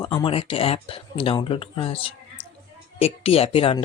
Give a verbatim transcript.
আমার একটা app download করা আছে। একটি অ্যাপের আন্ডার